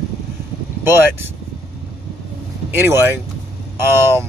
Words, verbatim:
But anyway, um,